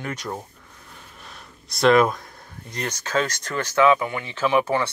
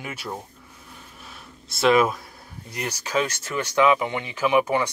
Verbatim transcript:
neutral. So you just coast to a stop, and when you come up on a